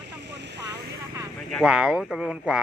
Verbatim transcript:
ตำบลขวาวนี่แหละค่ะขวาวตำบลขวาว